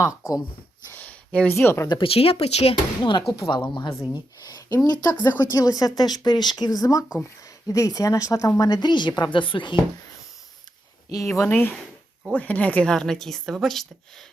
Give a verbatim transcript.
маком. Я його з'їла, правда, печія пече, ну, вона купувала в магазині. І мені так захотілося теж пиріжків з маком. І дивіться, я знайшла там у мене дріжджі, правда, сухі. І вони, ой, яке гарне тісто, ви бачите?